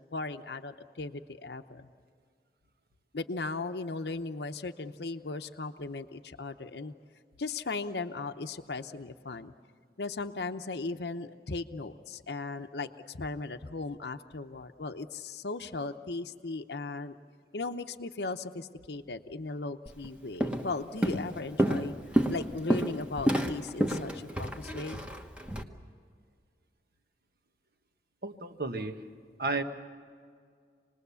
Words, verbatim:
boring adult activity ever. But now, you know, learning why certain flavors complement each other and just trying them out is surprisingly fun. You know, sometimes I even take notes and like experiment at home afterward. Well, it's social, tasty, and you know, makes me feel sophisticated in a low key way. Well, do you ever enjoy like learning about taste in such a focused way? Oh, totally. I